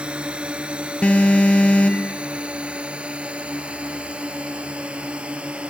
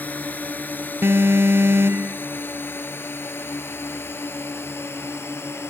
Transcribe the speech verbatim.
(no speech)